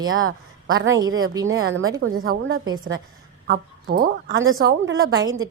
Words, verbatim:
யா வர்றேன் இரு அப்படின்னு அந்த மாதிரி கொஞ்சம் சவுண்டாக பேசுகிறேன். அப்போது அந்த சவுண்டில் பயந்துட்டு